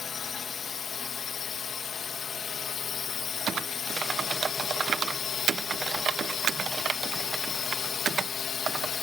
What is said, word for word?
(no speech)